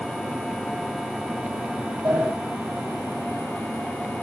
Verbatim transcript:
(no speech)